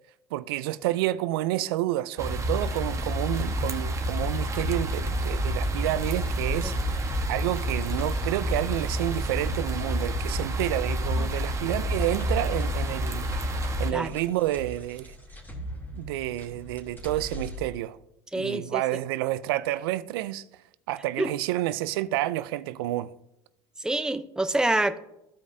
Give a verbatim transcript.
Porque yo estaría como en esa duda, sobre todo como, como, un, como, como un misterio de, de, de las pirámides, que es algo que no creo que a alguien le sea indiferente en el mundo. El que se entera de, de las pirámides entra en, en, el, en claro. el ritmo de, de, de, de, de todo ese misterio. Sí, y sí, va sí. desde los extraterrestres hasta que las hicieron en sesenta años gente común. Sí, o sea...